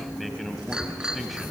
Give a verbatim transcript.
make an important distinction.